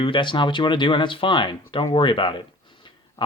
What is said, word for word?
that's not what you want to do, and that's fine. Don't worry about it.